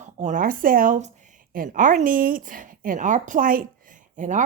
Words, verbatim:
on ourselves and our needs and our plight and our